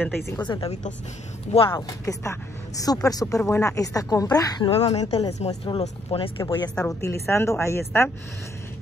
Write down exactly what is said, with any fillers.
setenta y cinco centavitos. Wow, que está súper, súper buena esta compra. Nuevamente les muestro los cupones que voy a estar utilizando. Ahí está.